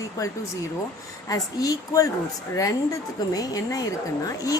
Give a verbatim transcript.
equal to zero as equal roots ரெண்டுத்துக்குமே என்ன இருக்குன்னா